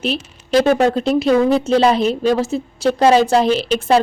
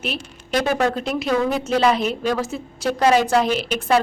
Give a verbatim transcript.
हे paper cutting ठेवून घेतलेलं आहे. व्यवस्थित चेक करायचं आहे. एकसारखं